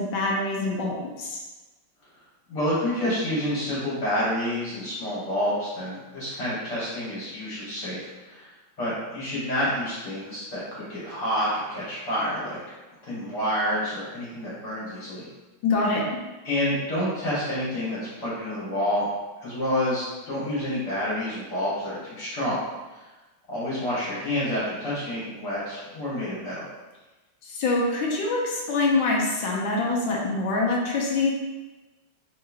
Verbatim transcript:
batteries and bulbs? Well, if you're just using simple batteries and small bulbs, then this kind of testing is usually safe. But you should not use things that could get hot or catch fire, like thin wires or anything that burns easily. Got it. And don't test anything that's plugged into the wall, as well as don't use any batteries or bulbs that are too strong. Always wash your hands after touching anything wet or made of metal. So, could you explain why some metals let more electricity?